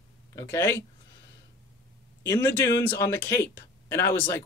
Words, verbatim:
Okay? In the dunes on the Cape. And I was like,